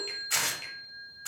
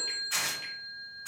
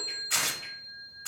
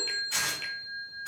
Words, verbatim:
(no speech)